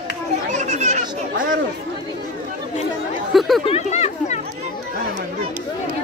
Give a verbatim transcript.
Ayo.